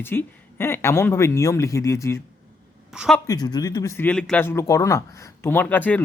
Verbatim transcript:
দিয়েছি, হ্যাঁ, এমনভাবে নিয়ম লিখে দিয়েছি সব কিছু। যদি তুমি সিরিয়ালি ক্লাসগুলো করো না, তোমার কাছে